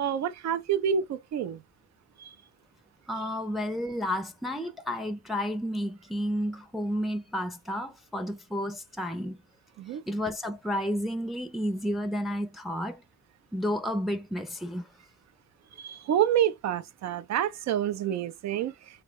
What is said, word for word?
Uh, what have you been cooking? Uh, well, last night I tried making homemade pasta for the first time. Mhm. It was surprisingly easier than I thought, though a bit messy. Homemade pasta. That sounds amazing.